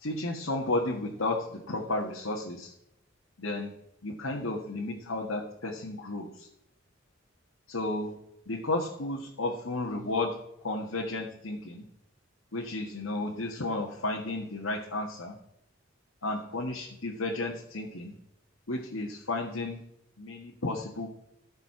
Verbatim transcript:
Teaching somebody without the proper resources, then you kind of limit how that person grows. So because schools often reward convergent thinking, which is you know this one of finding the right answer, and punish divergent thinking, which is finding many possible